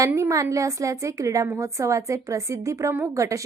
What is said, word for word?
यांनी मानले असल्याचे क्रीडा महोत्सवाचे प्रसिद्धी प्रमुख गट